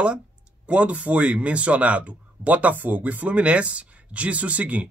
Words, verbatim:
Quando foi mencionado Botafogo e Fluminense, disse o seguinte: